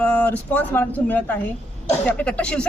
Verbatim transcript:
Response मला तिथून मिळत आहे. जे आपले कट्टर शिवसेना